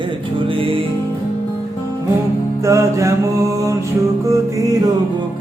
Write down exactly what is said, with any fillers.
মুক্তা যেমন সুকতির